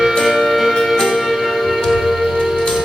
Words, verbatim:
(no speech)